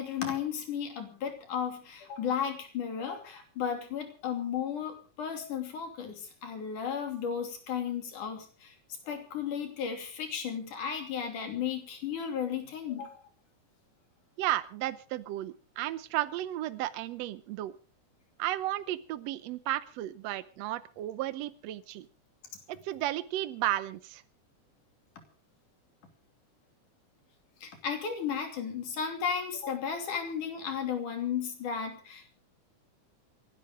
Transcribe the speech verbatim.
It reminds me a bit of Black Mirror, but with a more personal focus. I love those kinds of speculative fiction idea that make you really think. Yeah, that's the goal. I'm struggling with the ending though. I want it to be impactful but not overly preachy. It's a delicate balance. I can imagine. Sometimes the best ending are the ones that